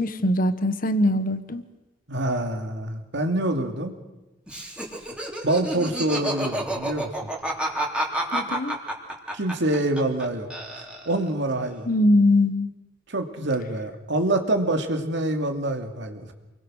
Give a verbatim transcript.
Müsün zaten, sen ne olurdun? Ha, ben ne olurdum? Bal porsuğu olurdum, biliyor musun? Kimseye eyvallah yok. On numara hayvan. Hmm. Çok güzel bir hayvan. Allah'tan başkasına eyvallah yok hayvan.